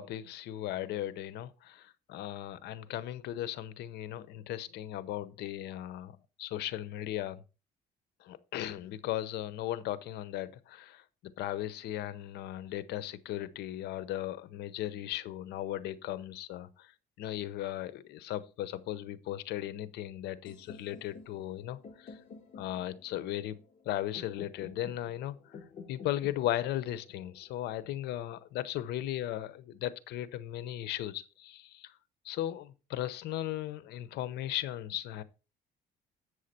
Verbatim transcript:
topics you added, you know, uh, and coming to the something you know interesting about the uh, social media because uh, no one talking on that. The privacy and uh, data security are the major issue nowadays comes. Uh, you know, if uh, sup- suppose we posted anything that is related to you know uh, it's a very privacy related, then uh, you know people get viral these things. So I think uh, that's a really uh, that create a many issues. So personal informations